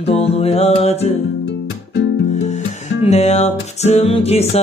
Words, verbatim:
dolu yağdı. Ne yaptım ki sana?